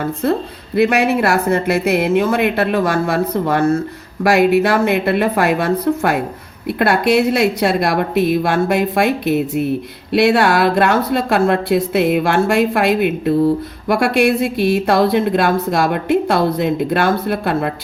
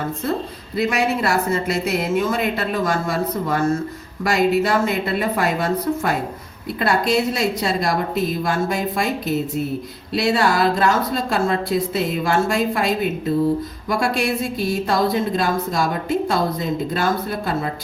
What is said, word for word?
Once remaining రాసినట్లయితే న్యూమరేటర్లో one once one by డినామినేటర్లో five ones five. ఇక్కడ కేజీలో ఇచ్చారు కాబట్టి వన్ బై ఫైవ్ కేజీ, లేదా గ్రామ్స్లో కన్వర్ట్ చేస్తే వన్ బై ఫైవ్ ఇంటూ ఒక కేజీకి థౌజండ్ గ్రామ్స్ కాబట్టి థౌజండ్ గ్రామ్స్లో కన్వర్ట్